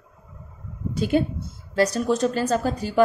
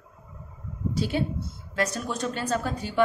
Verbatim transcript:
ठीक है। Western coastal planes आपका थ्री पार्ट